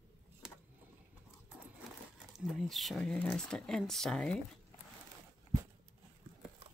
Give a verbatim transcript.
Let me show you guys the inside.